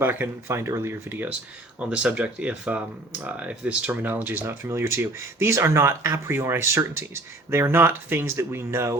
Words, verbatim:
back and find earlier videos on the subject if, um, uh, if this terminology is not familiar to you. These are not a priori certainties. They are not things that we know